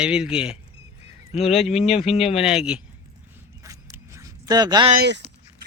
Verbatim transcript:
એવી કે હું રોજ વિડીયો ફિડીયો બનાવી ગઈ તો ગાઈસ